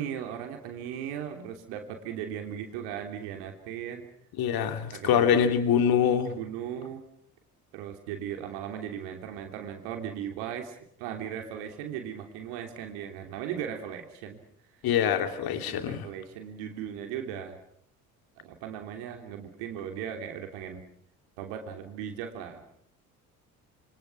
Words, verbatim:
Tengil, orangnya tengil, terus dapat kejadian begitu kan, dihianatin, Iya, terus sakit keluarganya hati, dibunuh. dibunuh, terus jadi lama-lama jadi mentor, mentor, mentor, jadi wise. Nah di Revelation jadi makin wise kan dia kan. Namanya juga Revelation. Iya, Revelation. Revelation judulnya aja udah apa namanya ngebuktiin bahwa dia kayak udah pengen tobat lah, lebih bijak lah.